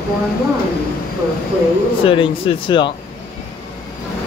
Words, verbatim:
四零四次哦。